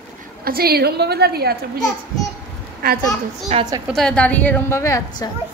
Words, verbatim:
আচ্ছা এরকম ভাবে দাঁড়িয়ে, আচ্ছা বুঝেছি। আচ্ছা আচ্ছা কোথায় দাঁড়িয়ে এরকম ভাবে? আচ্ছা